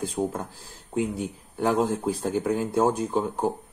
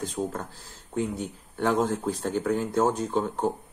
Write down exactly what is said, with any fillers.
sopra. Quindi la cosa è questa, che praticamente oggi come, co,